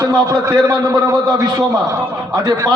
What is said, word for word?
આપણે તેરમા નંબર હતા વિશ્વમાં આજે